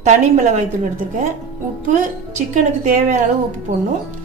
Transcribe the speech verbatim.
தனி மிளகாய் தூள் எடுத்துருக்கேன். உப்பு சிக்கனுக்கு தேவையான அளவு உப்பு போடணும்.